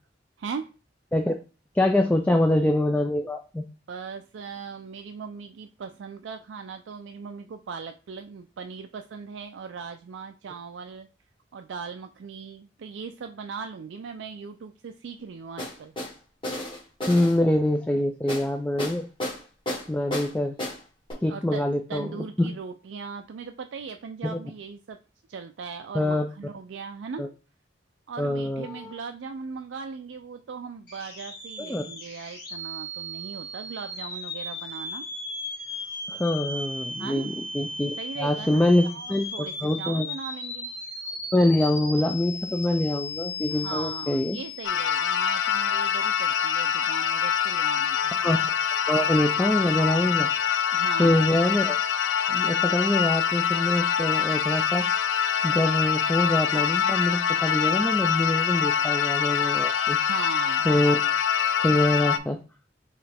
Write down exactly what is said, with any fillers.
हैं। क्या क्या क्या क्या सोचा है मदर्स डे में बनाने का आपने? बस अ, मेरी मम्मी की पसंद का खाना तो मेरी मम्मी को पालक पल- पनीर पसंद है, और राजमा चावल और दाल मखनी। तो ये सब बना लूंगी मैं मैं यूट्यूब से सीख रही हूँ आजकल। हम्म, नहीं नहीं, सही है सही है, आप बनाइए। मैं भी इधर और केक त, मंगा लेता हूँ। तंदूर की रोटियां, तुम्हें तो पता ही है पंजाब में यही सब चलता है, और हाँ मक्खन हो गया है ना। हाँ और मीठे हाँ में गुलाब जामुन मंगा लेंगे, वो तो हम बाजार से ही ले हाँ लेंगे यार, इतना तो नहीं होता गुलाब जामुन वगैरह बनाना, हाँ हाँ, है नहीं ना। नहीं नहीं, ठीक सही है, आज रहेगा से ना, मैं ले मैं चावल ले थोड़े आता से हूँ चावल तो। बना लेंगे। मैं ले आऊंगा गुलाब मीठा, तो मैं ले आऊंगा, उसकी चिंता मत हाँ करिए। ये सही रहेगा, हाँ तुम्हारे इधर ही पड़ती है दुकान, उधर से ले आना हाँ, फिर। वहाँ से लेता हूँ, उधर आऊंगा। फिर हाँ जो है ना, ऐसा करेंगे रात में, फिर मैं इस, अ, थोड़ा सा जब हो जाए प्लानिंग, तो आप मेरे को बता दीजिएगा, मैं मम्मी लोगों को लेता हुआ आ जाऊंगा वहाँ से। हाँ। तो फिर रहेगा सब।